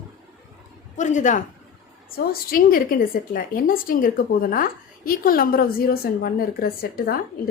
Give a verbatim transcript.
புரிஞ்சுதா? So string இருக்குது இந்த செட்டில். என்ன ஸ்ட்ரிங் இருக்க போதுன்னா equal number of zeros and one இருக்கிற செட்டு தான் இந்த